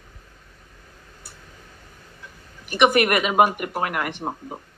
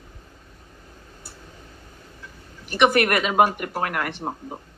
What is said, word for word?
Ikaw favorite, ano bang trip mo kinain si Macdo?